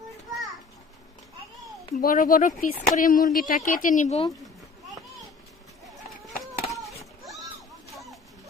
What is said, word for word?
বড় বড় পিস করে মুরগিটা কেটে নিব।